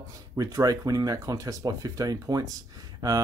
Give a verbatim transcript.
with Drake winning that contest by fifteen points.